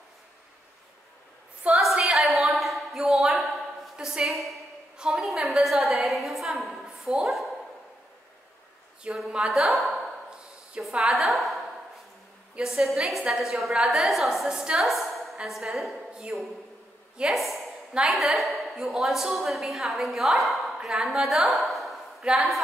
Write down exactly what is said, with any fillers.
Firstly, I want you all to say how many members are there in your family? Four? Your mother, your father, your siblings, that is your brothers or sisters, as well you. Yes? Neither, you also will be having your grandmother, grandfather,